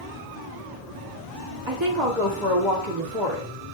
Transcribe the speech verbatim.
I think I'll go for a walk in the forest.